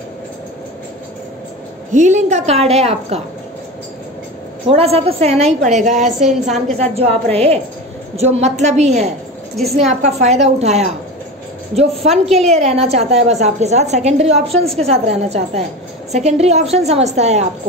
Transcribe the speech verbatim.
Healing का card है आपका। थोड़ा सा तो सहना ही पड़ेगा ऐसे इंसान के साथ जो आप रहे, जो मतलबी है, जिसने आपका फायदा उठाया, जो फन के लिए रहना चाहता है बस आपके साथ, सेकेंडरी ऑप्शंस के साथ रहना चाहता है, सेकेंडरी ऑप्शन समझता है आपको।